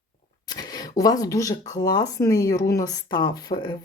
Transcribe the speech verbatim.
У вас дуже класний руностав.